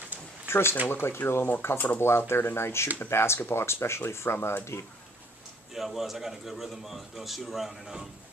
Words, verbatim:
Tristan, it looked like you're a little more comfortable out there tonight shooting the basketball, especially from uh, deep. Yeah, I was. I got a good rhythm uh, doing shoot around, and um,